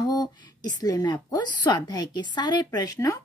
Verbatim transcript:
हो, इसलिए मैं आपको स्वाध्याय के सारे प्रश्न